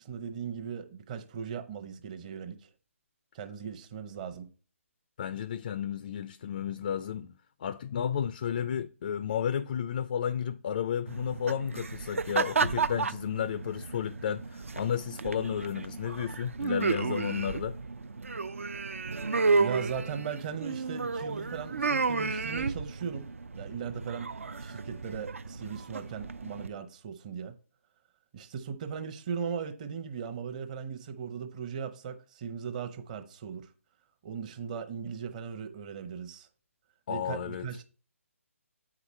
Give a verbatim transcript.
dışında dediğin gibi birkaç proje yapmalıyız geleceğe yönelik. Kendimizi geliştirmemiz lazım. Bence de kendimizi geliştirmemiz lazım. Artık ne yapalım? Şöyle bir e, Mavera kulübüne falan girip araba yapımına falan mı katılsak ya? AutoCAD'den çizimler yaparız, Solid'den Anasys falan öğreniriz. Ne diyorsun ilerleyen zamanlarda? Ya zaten ben kendimi işte iki yıldır falan geliştirmeye çalışıyorum. Ya ileride falan şirketlere C V sunarken bana bir artısı olsun diye. İşte Solid'de falan geliştiriyorum ama evet dediğin gibi ya Mavera'ya falan girsek orada da proje yapsak C V'mize daha çok artısı olur. Onun dışında İngilizce falan öğre- öğrenebiliriz. Ve Aa, birka- evet. birkaç